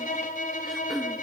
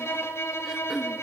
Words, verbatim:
(no speech)